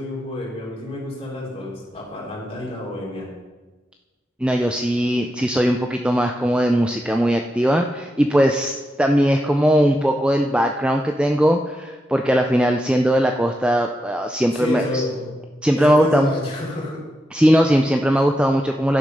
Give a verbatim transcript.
un bohemio, a mí sí me gustan las dos, la parranda y la bohemia. No, yo sí, sí soy un poquito más como de música muy activa y pues también es como un poco del background que tengo, porque a la final siendo de la costa, ah, siempre Sí, me, eso, siempre me eso ha gustado, pensaba yo. sí, no, sí, siempre me ha gustado mucho como la